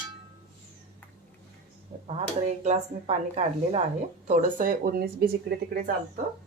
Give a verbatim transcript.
पहा तर एक ग्लास मी पाणी काढलेलं आहे. थोडंसं उन्नीस बीस इकडे तिकडे चालतं